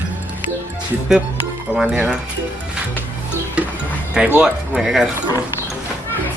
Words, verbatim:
ชิ้นปึ๊บประมาณนี้นะไก่โพดเหมือนกัน